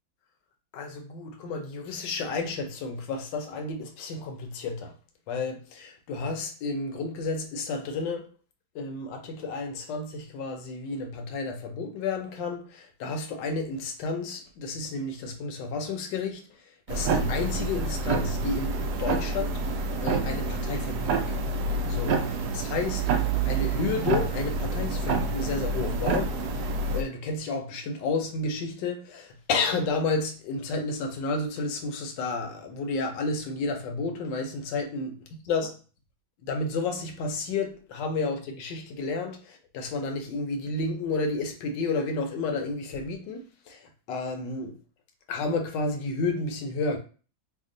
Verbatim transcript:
Also gut, guck mal, die juristische Einschätzung, was das angeht, ist ein bisschen komplizierter. Weil du hast im Grundgesetz ist da drinne im Artikel einundzwanzig quasi, wie eine Partei da verboten werden kann. Da hast du eine Instanz, das ist nämlich das Bundesverfassungsgericht. Das ist die einzige Instanz, die in Deutschland äh, eine Partei verbieten kann. So, das heißt, eine Hürde, eine Partei zu verbieten, ist sehr, sehr hoch. Weil, äh, du kennst dich auch bestimmt aus in Geschichte. Damals in Zeiten des Nationalsozialismus, da wurde ja alles und jeder verboten, weil es in Zeiten, dass damit sowas nicht passiert, haben wir ja aus der Geschichte gelernt, dass man da nicht irgendwie die Linken oder die S P D oder wen auch immer da irgendwie verbieten, ähm, haben wir quasi die Hürden ein bisschen höher